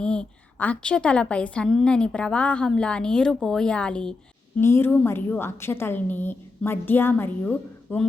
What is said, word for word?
అక్షతలపై సన్నని ప్రవాహంలా నీరు పోయాలి. నీరు మరియు అక్షతల్ని మధ్య మరియు